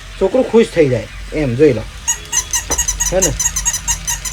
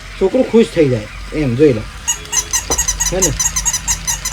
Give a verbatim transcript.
છોકરું ખુશ થઈ જાય એમ જોઈ લો હે ને.